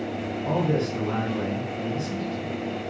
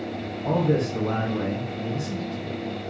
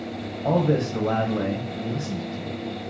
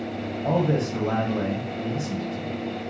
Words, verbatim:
All this the lad lay and listened to.